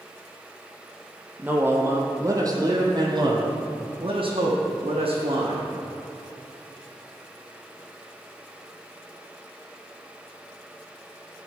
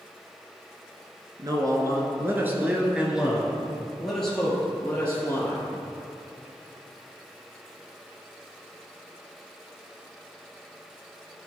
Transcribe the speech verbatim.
No, Alma, let us live and love. Let us hope, let us fly.